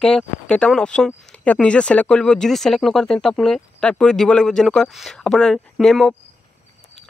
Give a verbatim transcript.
কে কেইটামান অপশ্যন ইয়াত নিজে সিলেক্ট কৰিব। যদি সিলেক্ট নকৰে তেন্তে আপুনি টাইপ কৰি দিব লাগিব, যেনেকৈ আপোনাৰ নেম অফ